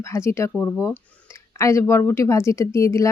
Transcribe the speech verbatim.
ভাজিটা করব। আর এই যে বরবটি ভাজিটা দিয়ে দিলাম।